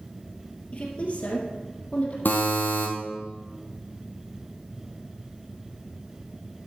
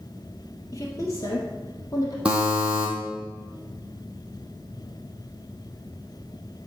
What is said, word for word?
If you please, sir, on the